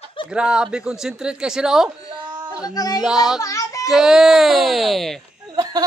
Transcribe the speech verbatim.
Grabe, concentrate kayo sila, oh. Laki!